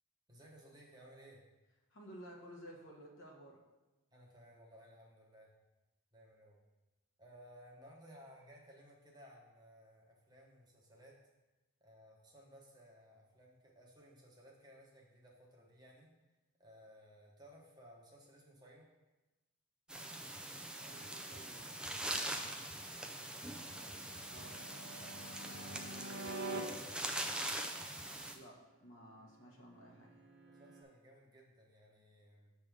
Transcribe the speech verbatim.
ازيك يا صديقي؟ عامل ايه؟ الحمد لله، كله زي الفل. انت اخبارك؟ انا تمام والله، الحمد لله. دايما يا رب. آه النهارده جاي اكلمك كده عن آه افلام ومسلسلات. آه خصوصا بس آه افلام ك... آه سوري، مسلسلات كده نازله جديده الفتره دي يعني. آه تعرف آه مسلسل اسمه صايع؟ لا، ما اسمعش عنه اي حاجه. مسلسل جامد جدا يعني.